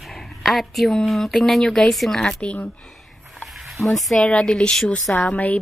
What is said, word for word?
At yung, tingnan nyo guys, yung ating Monstera Deliciosa, may